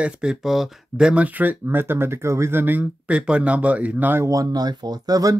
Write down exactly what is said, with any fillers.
test paper, demonstrate mathematical reasoning, paper number is nine one nine four seven.